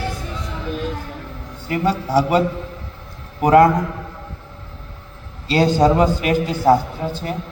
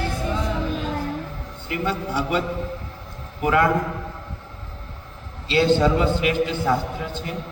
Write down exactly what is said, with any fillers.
શ્રીમદ ભાગવત પુરાણ એ સર્વશ્રેષ્ઠ શાસ્ત્ર છે.